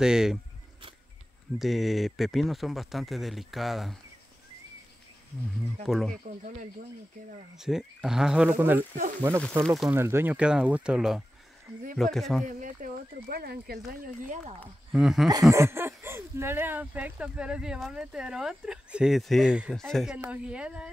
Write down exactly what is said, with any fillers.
de, de pepino son bastante delicadas. Uh-huh, por lo... que con solo el dueño queda... Sí, ajá, solo con el... Bueno, pues solo con el dueño quedan a gusto los... Sí, lo que son. Si mete otro, bueno, aunque el dueño hiela, uh-huh. No le afecta, pero si va a meter otro, sí, sí, el sí. que no hiela.